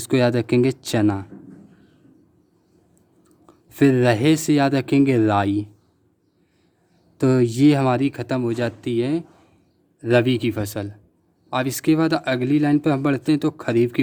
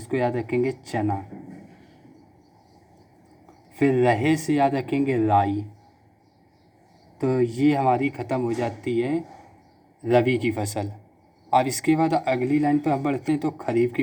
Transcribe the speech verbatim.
इसको याद रखेंगे चना। फिर रहे से याद रखेंगे राई। तो ये हमारी ख़त्म हो जाती है रबी की फसल। अब इसके बाद अगली लाइन पर हम बढ़ते हैं तो खरीफ की